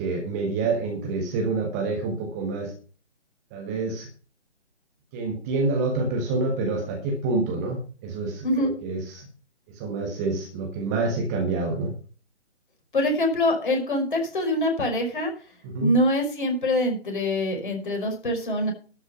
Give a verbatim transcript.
que mediar entre ser una pareja un poco más, tal vez, que entienda a la otra persona, pero hasta qué punto, ¿no? Eso es, creo Ujú. que es, eso más es lo que más he cambiado, ¿no? Por ejemplo, el contexto de una pareja Ujú. no es siempre entre entre dos personas.